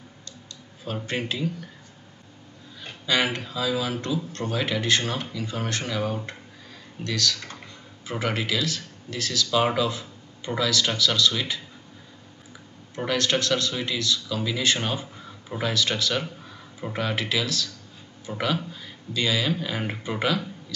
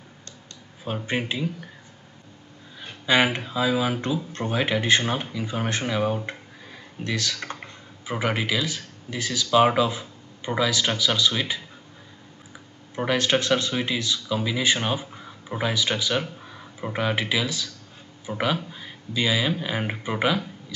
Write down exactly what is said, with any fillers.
for printing, and I want to provide additional information about this Proto details. This is part of Proto Structure Suite. Proto Structure Suite is combination of Proto Structure, Proto Details, Proto B I M and Proto